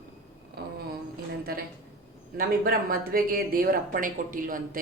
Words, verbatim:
ಏನಂತಾರೆ, ನಮ್ಮಿಬ್ಬರ ಮದುವೆಗೆ ದೇವರ ಅಪ್ಪಣೆ ಕೊಟ್ಟಿಲ್ವಂತೆ.